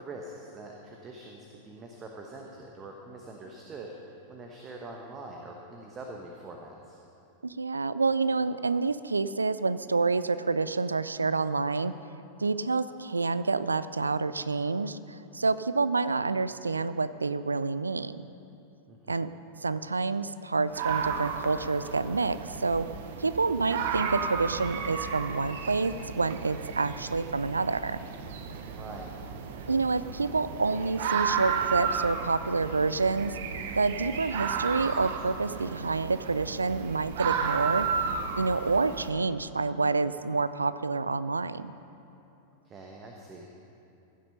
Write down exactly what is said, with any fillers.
risks that traditions could be misrepresented or misunderstood when they're shared online or in these other new formats. Yeah, well, you know, in, in these cases, when stories or traditions are shared online, details can get left out or changed, so people might not understand what they really mean. Hmm. And sometimes parts from different cultures get mixed, so people might think the tradition is from one place when it's actually from another. Right. You know, if people only see short clips or popular versions, the deeper history or purpose behind the tradition might get ignored, you know, or changed by what is more popular online. Okay, I see.